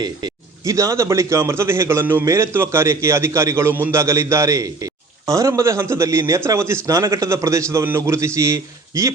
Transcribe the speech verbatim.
ಇದಾದ ಬಳಿಕ ಮೃತದೇಹಗಳನ್ನು ಮೇಲೆತ್ತುವ ಕಾರ್ಯಕ್ಕೆ ಅಧಿಕಾರಿಗಳು ಮುಂದಾಗಲಿದ್ದಾರೆ. ಆರಂಭದ ಹಂತದಲ್ಲಿ ನೇತ್ರಾವತಿ ಸ್ನಾನಘಟ್ಟದ ಪ್ರದೇಶವನ್ನು ಗುರುತಿಸಿ ಈ